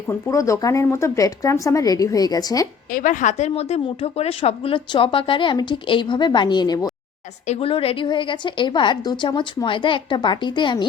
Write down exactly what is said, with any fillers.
দেখুন পুরো দোকানের মতো ব্রেড ক্রাম্পস আমার রেডি হয়ে গেছে। এবার হাতের মধ্যে মুঠো করে সবগুলো চপ আকারে আমি ঠিক এইভাবে বানিয়ে নেব। এগুলো রেডি হয়ে গেছে। এবার দু চামচ ময়দা একটা বাটিতে আমি